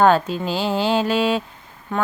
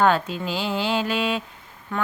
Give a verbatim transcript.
हाती नेले